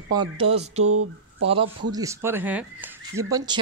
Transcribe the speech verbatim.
पाँच दस दो बारह फूल इस पर हैं। ये बन